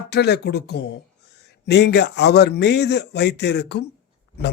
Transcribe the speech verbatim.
ஆற்றலை கொடுக்கும். நீங்கள் அவர் மீது வைத்திருக்கும்